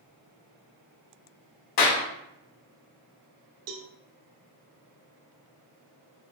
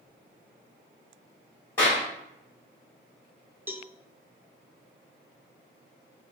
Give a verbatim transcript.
(no speech)